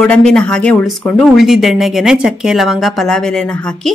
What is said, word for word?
ಗೋಡಂಬಿನ ಹಾಗೆ ಉಳಿಸ್ಕೊಂಡು ಉಳಿದಿದ್ದ ಎಣ್ಣೆಗೆನೆ ಚಕ್ಕೆ ಲವಂಗ ಪಲಾವ್ ಎಲೆನ ಹಾಕಿ